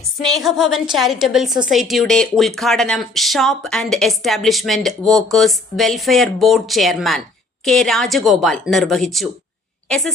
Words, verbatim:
Snehabhavan charitable സൊസൈറ്റിയുടെ ഉദ്ഘാടനം shop and establishment workers welfare board chairman K Rajagopal നിർവഹിച്ചു.